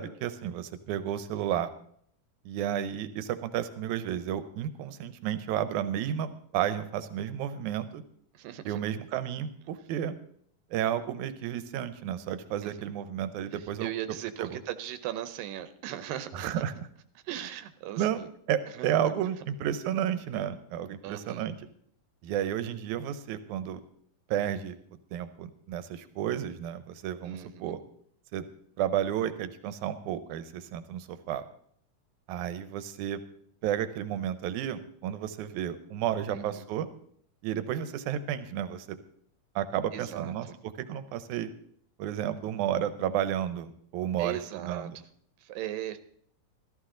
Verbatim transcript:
É que assim, você pegou o celular, e aí isso acontece comigo às vezes, eu inconscientemente eu abro a mesma página, faço o mesmo movimento e o mesmo caminho, porque é algo meio que viciante, né, só de fazer aquele movimento ali depois eu Eu ia eu dizer porque percebo. tá digitando a senha. Não, Assim. é é algo impressionante, né, é algo Aham. impressionante. E aí hoje em dia você quando perde o tempo nessas coisas, né, você vamos Uhum. supor, você trabalhou e quer descansar um pouco, aí você senta no sofá. Aí você pega aquele momento ali, quando você vê, uma hora já Uhum. passou, e aí depois você se arrepende, né, você acaba pensando: Exato. "Nossa, por que que eu não passei, por exemplo, uma hora trabalhando ou uma hora estudando?". Exato. É.